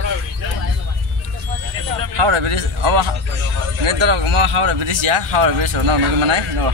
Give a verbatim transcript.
How the British? Oh, never know how the British, yeah, how the British are now.